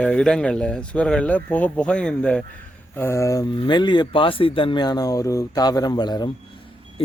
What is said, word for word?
இடங்களில் சுவர்களில் போக போக இந்த மெல்லிய பாசி தன்மையான ஒரு தாவரம் வளரும்.